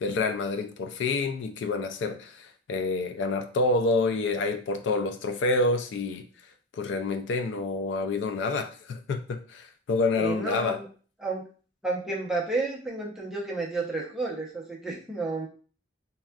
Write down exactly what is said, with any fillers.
del Real Madrid por fin y que iban a hacer eh, ganar todo y a ir por todos los trofeos y pues realmente no ha habido nada. No Y ganaron no, nada. aun- aun- aunque Mbappé tengo entendido que metió tres goles, así que no.